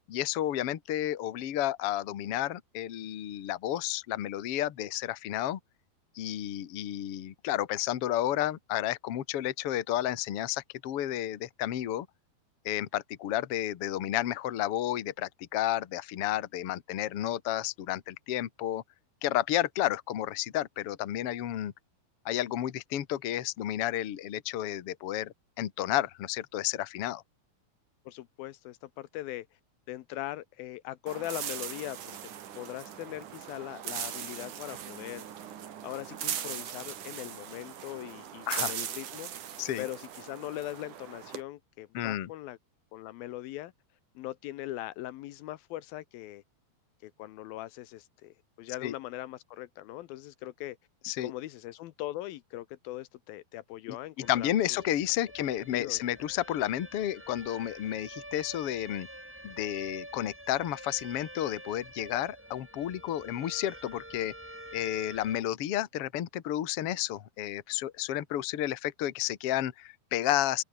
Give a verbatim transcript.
Y eso obviamente obliga a dominar el la voz, las melodías, de ser afinado. Y y claro, pensándolo ahora, agradezco mucho el hecho de todas las enseñanzas que tuve de de este amigo, en particular de de dominar mejor la voz y de practicar, de afinar, de mantener notas durante el tiempo, que rapear, claro, es como recitar, pero también hay un hay algo muy distinto que es dominar el el hecho de de poder entonar, ¿no es cierto?, de ser afinado. Por supuesto, esta parte de de entrar, eh, acorde a la melodía, porque podrás tener quizá la la habilidad para poder, ahora sí que improvisar en el momento y y con Ajá, el ritmo, sí. pero si quizá no le das la entonación que va Mm, con la con la melodía, no tiene la la misma fuerza que que cuando lo haces, este, pues, ya de sí, una manera más correcta, ¿no? Entonces, creo que, sí. como dices, es un todo, y creo que todo esto te te Y apoyó a y encontrar también eso tus que dices, que me me se sentidos. me cruza por la mente cuando me me dijiste eso de, mm, de conectar más fácilmente o de poder llegar a un público, es muy cierto, porque, eh, las melodías de repente producen eso, eh, sue suelen producir el efecto de que se quedan pegadas